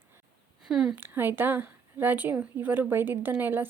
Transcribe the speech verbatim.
ಹ್ಞೂ ಆಯಿತಾ ರಾಜೀವ್, ಇವರು ಬೈದಿದ್ದನ್ನೆಲ್ಲ